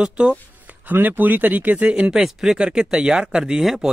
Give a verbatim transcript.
दोस्तों हमने पूरी तरीके से इन पे स्प्रे करके तैयार कर दी है।